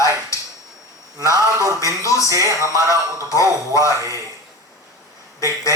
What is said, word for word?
Light, नाद और बिंदु से हमारा उद्भव हुआ है।